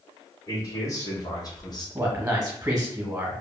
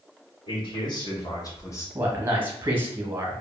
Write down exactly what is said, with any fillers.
A T S advised, please. What a nice priest you are.